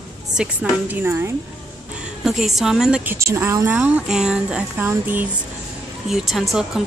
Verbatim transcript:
six ninety-nine. Okay, so I'm in the kitchen aisle now, and I found these utensil